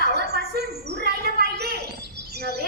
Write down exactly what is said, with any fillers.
पासून दूर राहिलं पाहिजे. नवे